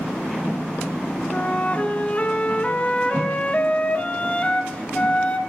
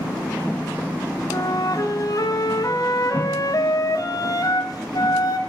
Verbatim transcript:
(no speech)